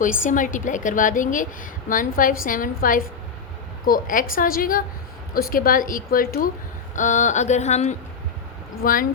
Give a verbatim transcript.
को इससे मल्टीप्लाई करवा देंगे, वन फाइव सेवन फाइव को x आ जाएगा। उसके बाद इक्वल टू अगर हम वन